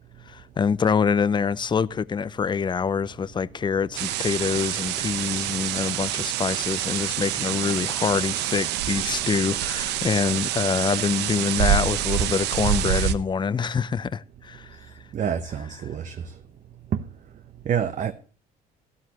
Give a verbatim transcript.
and throwing it in there and slow cooking it for eight hours with like carrots and potatoes and peas and, and a bunch of spices and just making a really hearty, thick beef stew. And uh, I've been doing that with a little bit of cornbread in the morning. That sounds delicious. Yeah, I